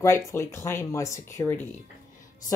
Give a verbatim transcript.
gratefully claim my security.